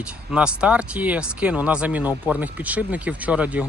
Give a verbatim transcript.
На старті скину на заміну опорних підшипників. Вчора